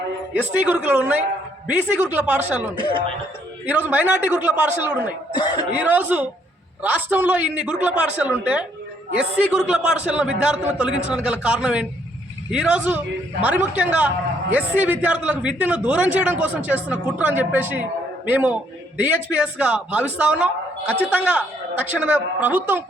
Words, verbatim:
ST గురుకులు ఉన్నాయి, BC గురుకుల పాఠశాలలు ఉన్నాయి, ఈరోజు మైనార్టీ గురుకుల పాఠశాలలు కూడా ఉన్నాయి. ఈరోజు రాష్ట్రంలో ఇన్ని గురుకుల పాఠశాలలు ఉంటే ఎస్సీ గురుకుల పాఠశాల విద్యార్థులను తొలగించడానికి గల కారణం ఏంటి? ఈరోజు మరి ముఖ్యంగా ఎస్సీ విద్యార్థులకు విద్యను దూరం చేయడం కోసం చేస్తున్న కుట్ర అని చెప్పేసి మేము డిహెచ్పిఎస్గా భావిస్తా ఉన్నాం. ఖచ్చితంగా తక్షణమే ప్రభుత్వం